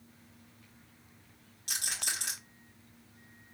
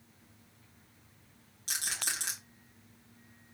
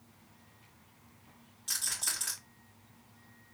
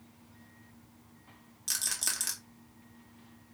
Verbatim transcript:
(no speech)